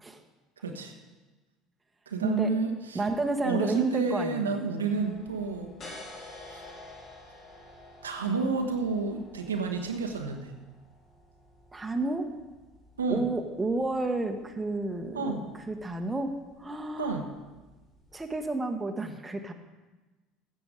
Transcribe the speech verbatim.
그렇지. 근데 만드는 사람들은 힘들 거 아니에요. 우리는 또 단어도 되게 많이 챙겼었는데. 단어? 어. 오, 오월 그, 어. 그 단어? 어. 책에서만 보던 그 단어.